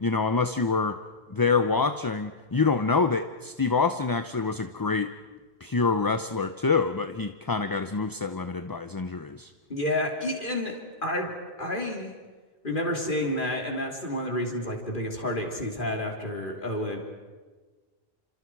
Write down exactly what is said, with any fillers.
you know, unless you were there watching, you don't know that Steve Austin actually was a great pure wrestler too, but he kind of got his moveset limited by his injuries. Yeah, and I I remember seeing that, and that's one of the reasons, like, the biggest heartaches he's had after Owen